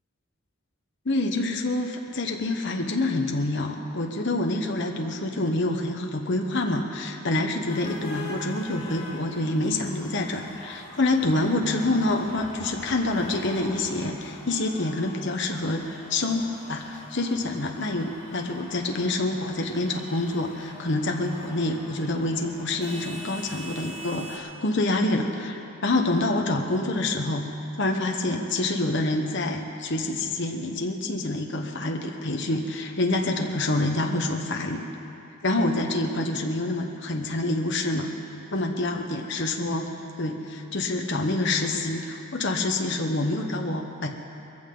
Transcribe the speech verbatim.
对，就是说法在这边法语真的很重要。我觉得我那时候来读书就没有很好的规划嘛，本来是觉得，诶，读完过之后就回国，就也没想留在这儿。后来读完过之后呢，忽然就是看到了这边的一些一些点，可能比较适合生活吧，所以就想着，那有那就在这边生活，在这边找工作，可能再回国内，我觉得我已经不适应那种高强度的一个工作压力了。然后等到我找工作的时候，突然发现，其实有的人在学习期间已经进行了一个法语的一个培训，人家在找的时候，人家会说法语，然后我在这一块就是没有那么很强的一个优势嘛。那么第二点是说，对，就是找那个实习，我找实习的时候我没有找我本